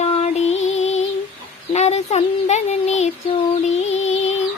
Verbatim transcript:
நறுசந்தன நீர்ச்சூடி